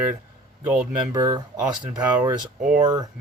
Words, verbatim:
Gold member Austin Powers or